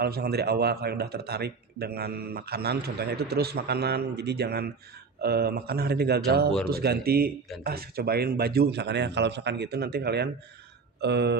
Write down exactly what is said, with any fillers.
kalau misalkan dari awal kalian udah tertarik dengan makanan contohnya itu terus makanan, jadi jangan uh, makanan hari ini gagal campur, terus ganti, ganti ah cobain baju misalkan ya. hmm. Kalau misalkan gitu nanti kalian uh,